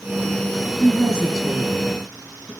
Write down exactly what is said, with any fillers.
He has a tail.